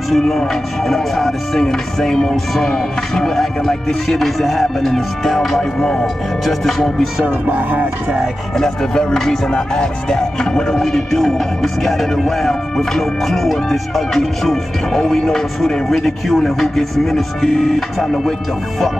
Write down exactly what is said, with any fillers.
too long, and I'm tired of singing the same old song. People acting like this shit isn't happening, it's downright wrong. Justice won't be served by hashtag, and that's the very reason I asked that. What are we to do? We scattered around with no clue of this ugly truth. All we know is who they ridicule and who gets minuscule. Time to wake the fuck